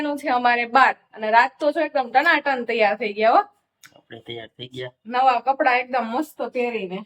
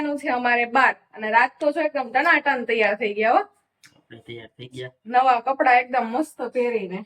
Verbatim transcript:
છે અમારે બાર અને રાત તો જો એકદમ ટનાટન તૈયાર થઈ ગયા હો. આપણે તૈયાર થઈ ગયા નવા કપડા એકદમ મસ્ત પહેરીને.